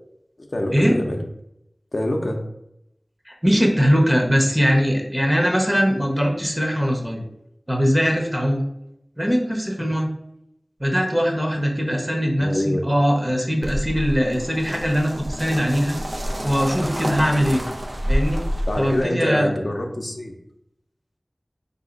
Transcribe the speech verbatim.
تهلكة، خلي ايه؟ بالك. تهلكة. مش التهلكه بس، يعني يعني انا مثلا ما اتدربتش سباحه وانا صغير. طب ازاي عرفت اعوم؟ رميت نفسي في الميه، بدات واحده واحده كده اسند نفسي، ايوه. اه اسيب اسيب ال- اسيب الحاجه اللي انا كنت ساند عليها، واشوف كده هعمل ايه. فاهمني؟ طب بعد كده ابتدي. انت انت جربت الصيد.